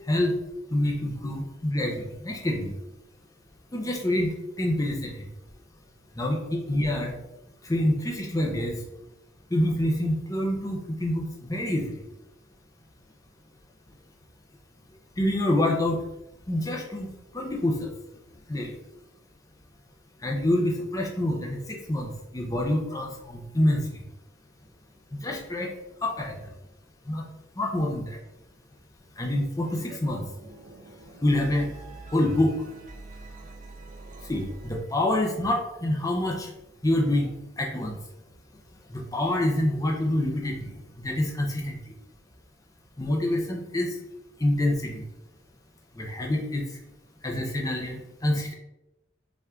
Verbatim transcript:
help to me to grow gradually and steadily. You just read ten pages a day. Now in a year, three in three hundred sixty-five days, you'll be finishing twelve to fifteen books very easily. During your workout, just do twenty push-ups daily. And you will be surprised to know that in six months, your body will transform immensely. Just write a paragraph, not, not more than that. And in four to six months, you will have a whole book. See, the power is not in how much you are doing at once. The power is in what you do repeatedly, that is consistently. Motivation is intensity, but habit is, as I said earlier, consistent.